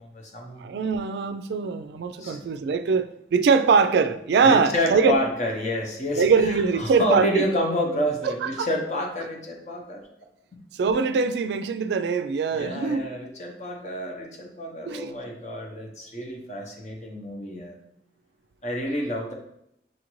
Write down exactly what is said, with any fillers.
Uh, I'm so I'm also confused. Like uh, Richard Parker, yeah, Richard Tiger, Parker. Yes, yes. Tiger King is Richard How did Parker. you come across that? Richard Parker, Richard Parker. So many times he mentioned the name. Yeah, Yeah, yeah, Richard Parker, Richard Parker. Oh my God, that's really fascinating movie. Yeah, I really love that.